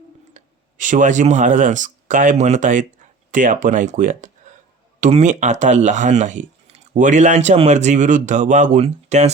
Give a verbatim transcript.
शिवाजी महाराजांस काय म्हणत आहेत ते आपण ऐकूयात. तुम्ही आता लहान नाही. वडिलांच्या मर्जीविरुद्ध वागून त्यांस